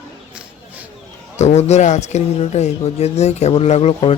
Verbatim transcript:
তো বন্ধুরা আজকের ভিডিওটা এই পর্যন্ত, কেমন লাগলো কমেন্ট